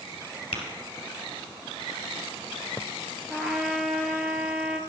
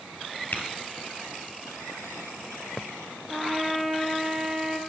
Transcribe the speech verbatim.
(no speech)